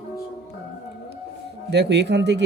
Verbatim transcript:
দেখো এখান থেকে